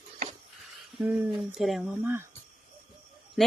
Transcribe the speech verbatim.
อืมแสดงว่ามาก